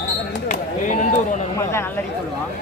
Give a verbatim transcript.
நண்டு வருவாங்க நல்ல ரீச் சொல்லுவான்